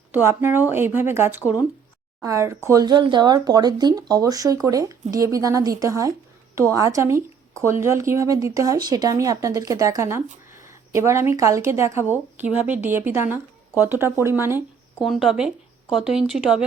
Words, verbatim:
তো আপনারাও এইভাবে গাছ করুন। আর খোল জল দেওয়ার পরের দিন অবশ্যই করে ডিএপি দানা দিতে হয়। তো আজ আমি খোল জল কীভাবে দিতে হয় সেটা আমি আপনাদেরকে দেখালাম। এবার আমি কালকে দেখাবো কিভাবে ডিএপি দানা কতটা পরিমাণে কোন টবে কত ইঞ্চি টবে